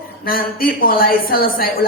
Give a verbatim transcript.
nanti mulai selesai